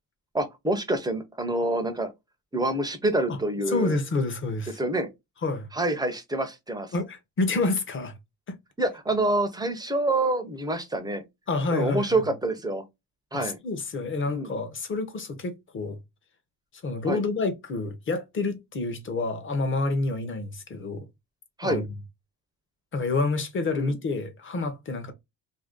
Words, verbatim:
あ、もしかして、あの、なんか、弱虫ペダルあ、というそうですそうですそうです。ですよね。はい。はいはい、知ってます知ってまあ、す。見てますか？いや、あの、最初見ましたね。あ、はいうん、面白かっはいはい。たですよ。あ、そはい。うっすよね。え、なんうん。か、それこそ結構、そのはい。ロードバイクやってるっていう人はあんま周りにはいないんですけど、あの、はい。なんか弱虫ペダル見てハマってなんか